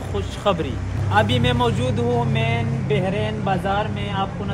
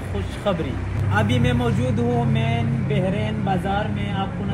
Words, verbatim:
खुशखबरी, अभी मैं मौजूद हूँ मेन बहरीन बाज़ार में। आपको